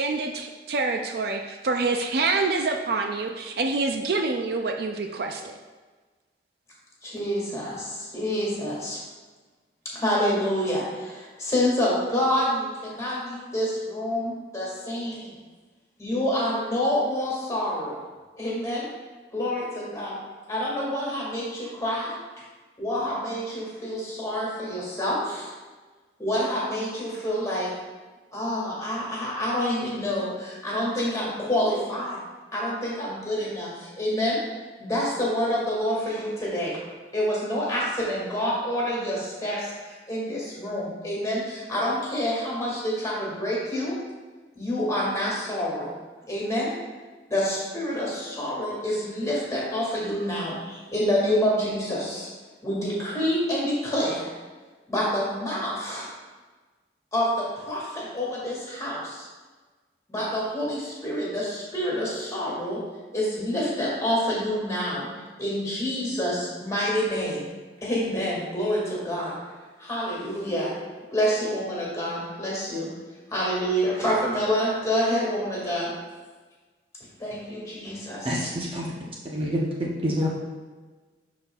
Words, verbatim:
expanded territory, for his hand is upon you, and he is giving you what you've requested. Jesus, Jesus. Hallelujah. Sins of God, you cannot leave this room the same. You are no more sorry. Amen. Glory to God. I don't know what have made you cry, what have made you feel sorry for yourself, what have made you feel like, oh, I, I, I don't even know. I don't think I'm qualified. I don't think I'm good enough. Amen. That's the word of the Lord for you today. It was no accident. God ordered your steps in this room. Amen. I don't care how much they try to break you. You are not sorry. Amen. The spirit of sorrow is lifted off of you now. In the name of Jesus. We decree and declare by the mouth of the prophet over this house, by the Holy Spirit, the spirit of sorrow is lifted off of you now. In Jesus' mighty name. Amen. Glory to God. Hallelujah. Bless you, woman of God. Bless you. Hallelujah. Prophet Miller, go ahead, woman of God. Thank you, Jesus.